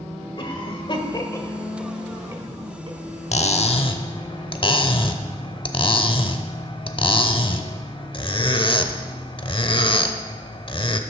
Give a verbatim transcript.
(no speech)